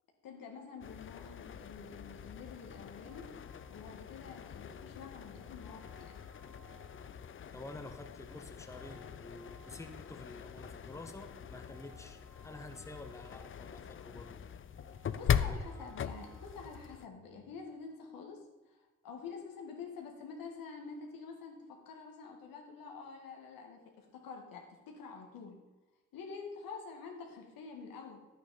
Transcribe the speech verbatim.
تبدأ مثلا بالليفل الأولاني وبعد كده شهر عن بقية المواقع يعني. طب أنا لو خدت الكورس في شهرين وسيبته في وأنا في الدراسة ما اهتمتش، أنا هنساه ولا هاخده برضه؟ بص على حسب يعني بص على حسب يعني في ناس بتنسى خالص، أو في ناس مثلا بتنسى بس ما مثلا ما أنت تيجي مثلا تفكرها مثلا أو تقول لها تقول لها اه لا لا لا أنا افتكرت، يعني بتفتكر على طول. ليه؟ لأن أنت خلاص عندك خلفية من الأول.